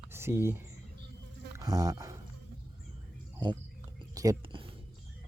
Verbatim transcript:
สี่ห้าหกเจ็ด